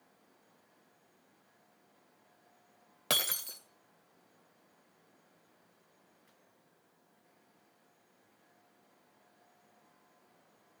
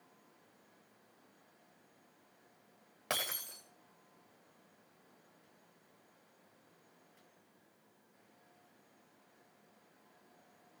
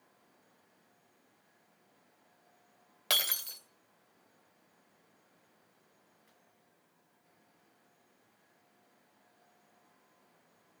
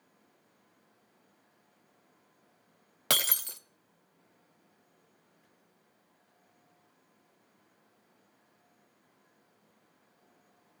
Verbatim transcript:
(no speech)